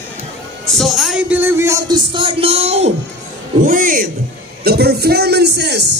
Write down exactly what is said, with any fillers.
So I believe we have to start now with the performances